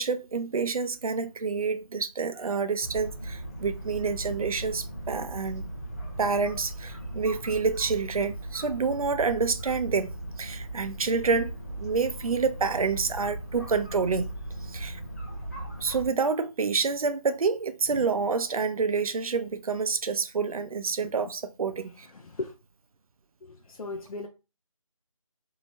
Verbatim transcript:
Impatience can create distance, uh, distance between a generations pa- and parents may feel a children so do not understand them and children may feel a parents are too controlling so without a patience empathy it's a lost and relationship become a stressful and instead of supporting. So it's been